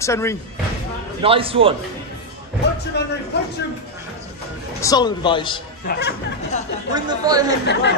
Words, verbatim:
Henry. Nice one. Punch him, Henry, punch him. Solid advice. Win the fight, Henry.